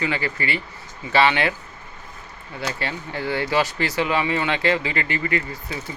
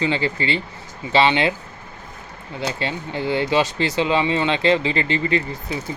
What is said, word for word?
ওনাকে ফ্রি গানের দেখেন এই দশ পিস হলো আমি ওনাকে দুইটা ডিভিডির